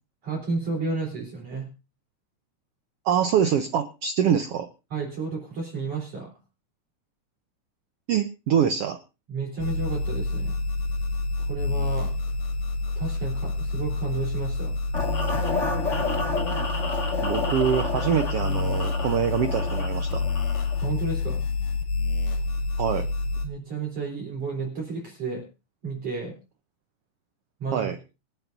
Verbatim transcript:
パーキンソン病のやつですよね。ああ、そうです、そうです。あ、知ってるんですか？はい、ちょうど今年見ました。え、どうでした？めちゃめちゃ良かったですね。これは、確かにかすごく感動しました。僕、初めてあの、この映画見た人に会いました。本当ですか？はい。めちゃめちゃいい。僕、ネットフリックスで見て、まだはい。